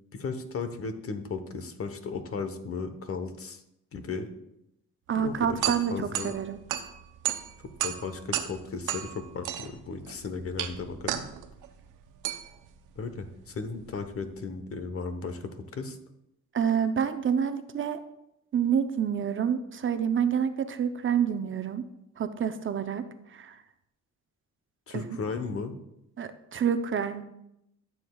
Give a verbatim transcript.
Birkaç takip ettiğim podcast var. İşte O Tarz mı, Cult gibi. Aa, O kadar Cult ben de çok fazla. severim. Çok da başka podcastlere çok bakmıyorum. Bu ikisine genelde bakarım. Öyle. Senin takip ettiğin e, var mı başka podcast? Ee, ben genellikle ne dinliyorum? Söyleyeyim. Ben genellikle True Crime dinliyorum. Podcast olarak. True Crime mı? Ee, True Crime.